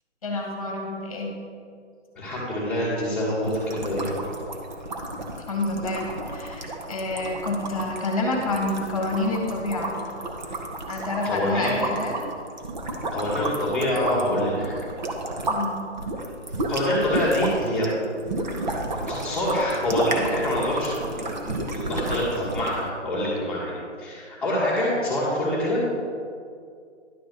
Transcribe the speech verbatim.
إيه الأخبار عامل إيه؟ الحمد لله، أنتِ إزاي أخبارِك كده إيه؟ الحمد لله. آآ كنت هاكلمك عن قوانين الطبيعة، هتعرف عنها قوانين أي حاجة؟ قوانين الطبيعة هاقول لِك. إمم. قوانين الطبيعة دي هي باختصار قوانين إحنا ما نقدرش نختلق معاها، هاقول لِك بمعنى إيه. أول حاجة صباح الفل كده